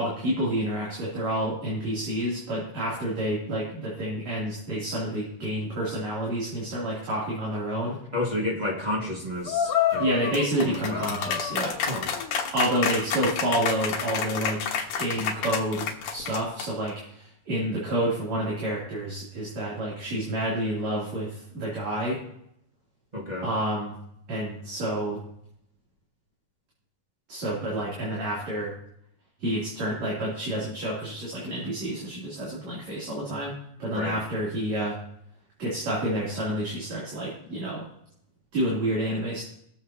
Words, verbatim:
the people he interacts with, they're all N P Cs, but after they, like, the thing ends, they suddenly gain personalities and they start, like, talking on their own. Oh, so they get, like, consciousness. Yeah, they basically become conscious, yeah. Although they still follow all their, like, game code stuff. So, like, in the code for one of the characters is that, like, she's madly in love with the guy. Okay. Um, and so, so, but, like, and then after... He's turned, like, but she doesn't show because she's just like an N P C, so she just has a blank face all the time. But then right. after he uh, gets stuck in there, suddenly she starts, like, you know, doing weird anime